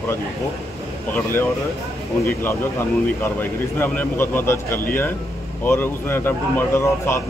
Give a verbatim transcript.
अपराधियों को पकड़ लिया और उनके खिलाफ जो कानूनी कार्रवाई करी। इसमें हमने मुकदमा दर्ज कर लिया है और उसमें अटेम्प्ट टू मर्डर और साथ